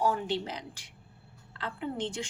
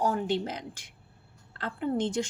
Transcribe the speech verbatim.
On demand. আপনার নিজস্ব